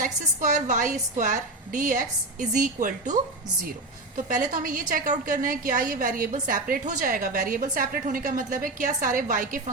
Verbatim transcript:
X square Y square D x is equal to zero. तो पहले तो हमें ये चेकआउट करना है क्या ये वेरिएबल सेपरेट हो जाएगा। वेरिएबल सेपरेट होने का मतलब है क्या सारे y के